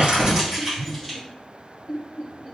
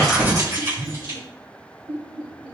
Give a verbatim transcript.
(no speech)